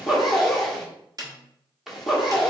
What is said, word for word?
(no speech)